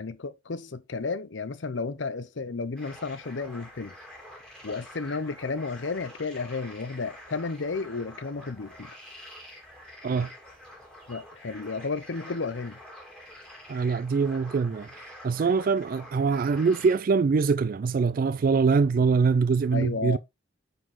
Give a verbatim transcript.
يعني ق- قصه كلام. يعني مثلا لو انت الس- لو جبنا مثلا عشر دقائق من الفيلم وقسمناهم لكلام واغاني، هتلاقي الاغاني واخده ثماني دقائق والكلام واخد دقيقتين. اه. لا، فيعتبر الفيلم كله اغاني. آه، لا دي ممكن. بس هو فاهم، هو في افلام ميوزيكال، يعني مثلا لو تعرف لا لا لاند، لا لا لاند جزء منه كبير. ايوه،